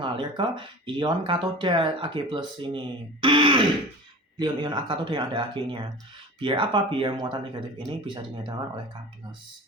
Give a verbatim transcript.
mengalir ke ion katoda Ag plus ini. Ion-ion katoda yang ada Ag-nya. Biar apa? Biar muatan negatif ini bisa dinyatakan oleh K plus.